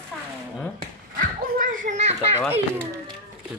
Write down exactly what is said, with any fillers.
Hmm? Aku masih nakal.